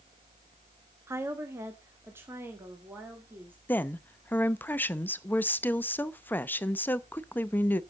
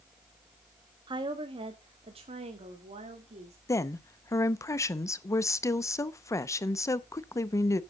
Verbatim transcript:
High overhead, a triangle of wild geese. Then her impressions were still so fresh and so quickly renewed